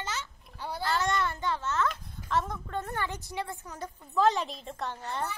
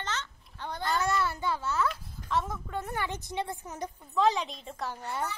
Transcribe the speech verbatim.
அவதான் வந்து அவ அவங்க கூட வந்து நிறைய சின்ன பசங்க வந்து ஃபுட்பால் ஆடிட்டு இருக்காங்க.